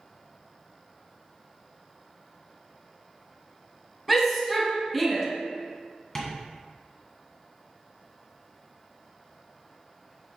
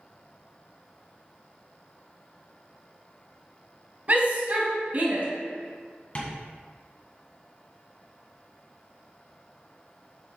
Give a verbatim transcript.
Mister Peanut.